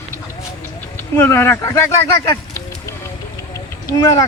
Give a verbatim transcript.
রাখ রাখ রাখ রাখ রাখ রাখ রাখ